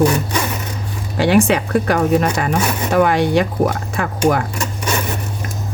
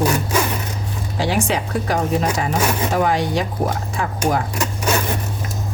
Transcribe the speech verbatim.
ก็ยังแสบคือเก่าอยู่นะจ๊ะเนาะแต่ว่าอย่าขัวถ้าขัว